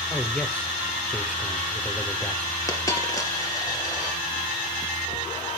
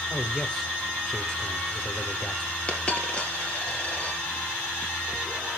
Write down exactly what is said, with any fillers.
Oh yes, she exclaimed with a little gasp.